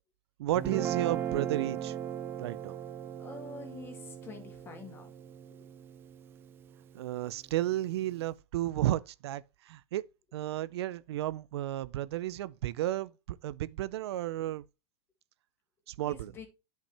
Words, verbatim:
What is your brother age right now? Uh, he's twenty-five now. Uh, still, he love to watch that. It, uh, your your uh, brother is your bigger br- uh, big brother or small He's brother? big.